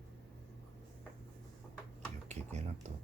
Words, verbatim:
이렇게 얘는 또